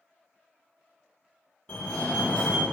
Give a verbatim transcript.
(no speech)